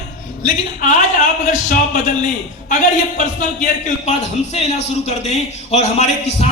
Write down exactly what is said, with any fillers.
लेकिन आज आप अगर शॉप बदल लें, अगर ये पर्सनल केयर के उत्पाद हमसे लेना शुरू कर दें और हमारे किसान